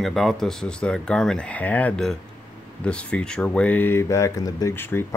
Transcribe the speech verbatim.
about this is that Garmin had this feature way back in the big Street